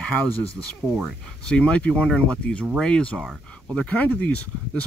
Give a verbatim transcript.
houses the spore. So you might be wondering what these rays are. Well, they're kind of these this